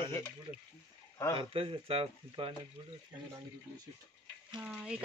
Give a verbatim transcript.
हा पाण्यात बुडत हा